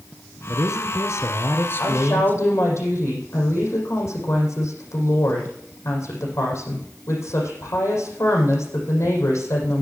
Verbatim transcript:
But isn't this an added strain? I shall do my duty and leave the consequences to the Lord, answered the parson, with such pious firmness that the neighbours said no